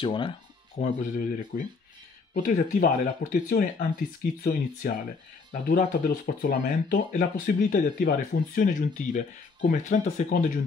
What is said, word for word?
come potete vedere qui, potrete attivare la protezione antischizzo iniziale, la durata dello spazzolamento e la possibilità di attivare funzioni aggiuntive come trenta secondi aggiuntivi